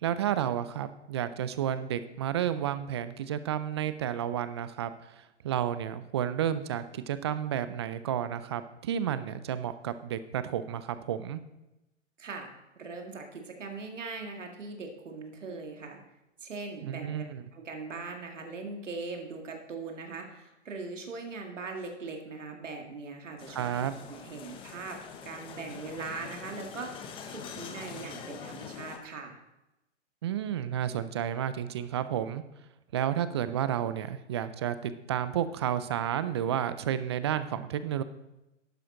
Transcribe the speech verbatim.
แล้วถ้าเราอะครับอยากจะชวนเด็กมาเริ่มวางแผนกิจกรรมในแต่ละวันนะครับเราเนี่ยควรเริ่มจากกิจกรรมแบบไหนก่อนนะครับที่มันเนี่ยจะเหมาะกับเด็กประถมอะครับผมค่ะเริ่มจากกิจกรรมง่ายๆนะคะที่เด็กคุ้นเคยค่ะเช่นอืแบ่งเวลาทำมการบ้านนะคะเล่นเกมดูการ์ตูนนะคะหรือช่วยงานบ้านเล็กๆนะคะแบบเนี้ยค่ะจะครัช่วยให้เด็กบเนี่ยเห็นภาพการแบ่งเวลานะคะแล้วก็ฝึกวินัยอย่างเป็นธรรมชาติค่ะ อืมน่าสนใจมากจริงๆครับผมแล้วถ้าเกิดว่าเราเนี่ยอยากจะติดตามพวกข่าวสารหรือว่าเทรนด์ในด้านของเทคโนโลยี